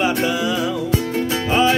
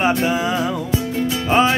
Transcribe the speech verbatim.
ladrão.